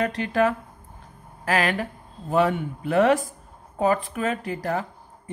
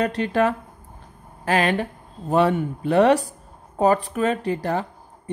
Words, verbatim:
theta and one plus cot square theta